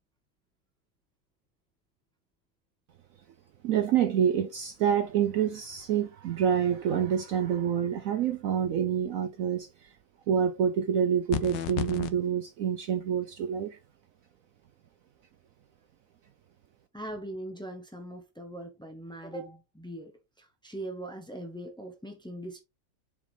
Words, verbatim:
Definitely, it's that intrinsic drive to understand the world. Have you found any authors who are particularly good at bringing those ancient worlds to life? I have been enjoying some of the work by Mary Beard. She has a way of making